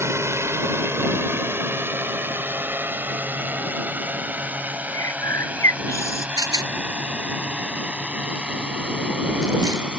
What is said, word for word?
(no speech)